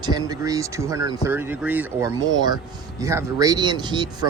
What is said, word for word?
ten degrees, two hundred thirty degrees or more. You have the radiant heat from